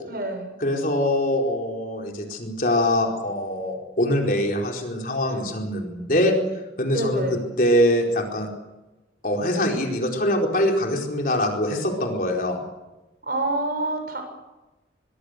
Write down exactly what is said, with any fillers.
네. 그래서 어 이제 진짜 어 오늘 내일 하시는 상황이셨는데 근데 저는 네네. 그때 약간 어 "회사 일 이거 처리하고 빨리 가겠습니다."라고 했었던 거예요. 아 다